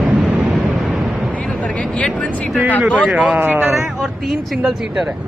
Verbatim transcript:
तीन उतर गए। ये ट्विन सीटर था, दो दो सीटर है और तीन सिंगल सीटर है।